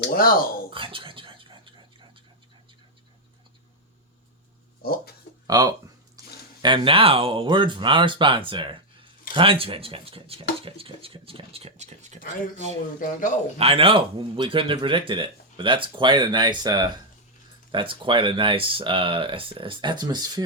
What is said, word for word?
Well. Crunch, crunch, crunch, crunch, crunch, crunch, crunch, crunch, crunch. Oh. Oh. And now, a word from our sponsor. Crunch, crunch, crunch, crunch, crunch, crunch, crunch, crunch, crunch, crunch, crunch, crunch. I didn't know where we were going to go. I know. We couldn't have predicted it. But that's quite a nice, uh, that's quite a nice, uh, atmosphere.